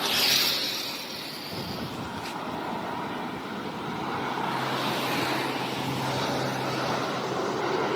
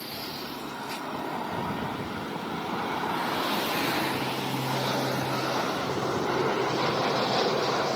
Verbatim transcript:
(no speech)